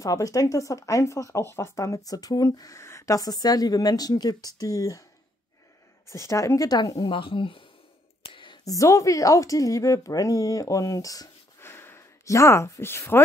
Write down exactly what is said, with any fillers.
Aber ich denke, das hat einfach auch was damit zu tun, dass es sehr liebe Menschen gibt, die sich da im Gedanken machen. So wie auch die liebe Brenny. Und ja, ich freue mich.